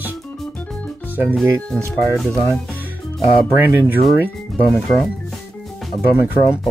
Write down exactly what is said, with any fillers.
seventy-eight inspired design. Uh, Brandon Drury, Bowman Chrome. A Bowman Chrome